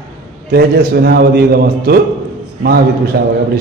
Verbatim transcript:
தேஜஸ்வினாவதீதமஸ்து மா வித்விஷாவ. அப்படி